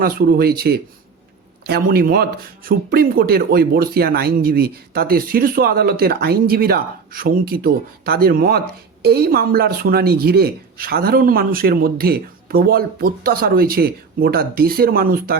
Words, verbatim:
শুরু হয়েছে। এমনই মত সুপ্রিম কোর্টের ওই বর্ষিয়ান আইনজীবী, তাতে শীর্ষ আদালতের আইনজীবীরা শঙ্কিত। তাদের মত, এই মামলার শুনানি ঘিরে সাধারণ মানুষের মধ্যে প্রবল প্রত্যাশা রয়েছে গোটা দেশের মানুষ তা